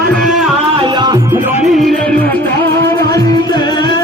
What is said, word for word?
आया